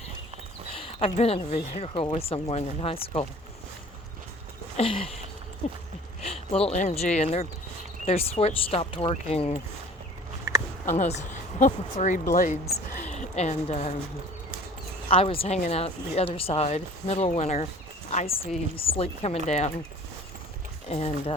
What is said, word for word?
I've been in a vehicle with someone in high school, little M G, and their their switch stopped working on those three blades, and um, I was hanging out the other side, middle of winter, icy sleet coming down, and uh,